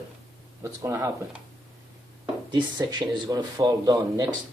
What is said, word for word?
what's going to happen? This section is going to fall down next